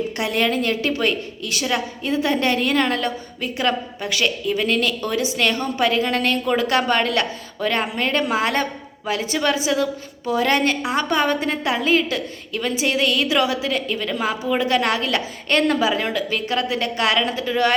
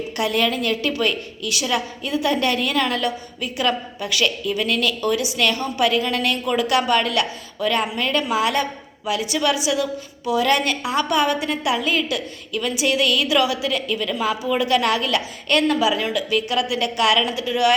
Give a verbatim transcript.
കല്യാണി ഞെട്ടിപ്പോയി. ഈശ്വര, ഇത് തൻ്റെ അനിയനാണല്ലോ വിക്രം. പക്ഷെ ഇവനിനെ ഒരു സ്നേഹവും പരിഗണനയും കൊടുക്കാൻ പാടില്ല. ഒരമ്മയുടെ മാല വലിച്ചു പറിച്ചതും പോരാഞ്ഞ് ആ പാവത്തിനെ തള്ളിയിട്ട് ഇവൻ ചെയ്ത ഈ ദ്രോഹത്തിന് ഇവന് മാപ്പ് കൊടുക്കാനാകില്ല എന്നും പറഞ്ഞുകൊണ്ട് വിക്രത്തിൻ്റെ കാരണത്തിട്ടൊരു